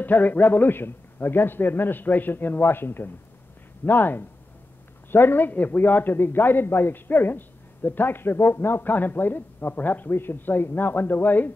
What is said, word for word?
military revolution against the administration in Washington. Nine, certainly, if we are to be guided by experience, the tax revolt now contemplated, or perhaps we should say now underway,